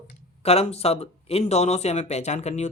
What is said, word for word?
कर्म, सब इन दोनों से हमें पहचान करनी होती है।